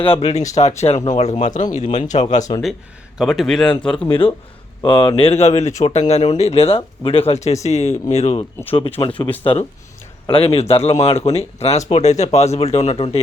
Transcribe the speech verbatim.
Breeding start చేయాలనుకున్న వాళ్ళకి మాత్రం ఇది మంచి అవకాశం అండి. కాబట్టి వీలైనంత వరకు మీరు నేరుగా వెళ్ళి చూడటం కానివ్వండి, లేదా వీడియో కాల్ చేసి మీరు చూపించమంటే చూపిస్తారు. అలాగే మీరు ధరలు మాడుకొని ట్రాన్స్పోర్ట్ అయితే పాసిబిలిటీ ఉన్నటువంటి